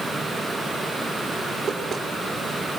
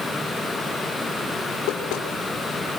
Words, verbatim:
(no speech)